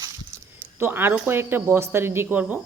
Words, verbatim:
তো আরও কয়েকটা বস্তা রেডি করব।